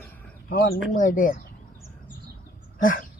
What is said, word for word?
ฮ้อนไม่เมื่อยเด็ด